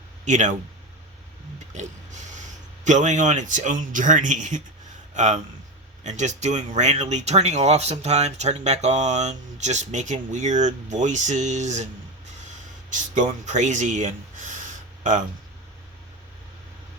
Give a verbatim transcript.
you know, going on its own journey, um, and just doing randomly, turning off sometimes, turning back on, just making weird voices and just going crazy. And um,